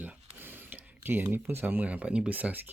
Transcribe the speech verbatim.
Okey, yang ni pun sama, nampak ni besar sikit.